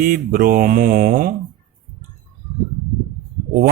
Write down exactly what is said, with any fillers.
bromo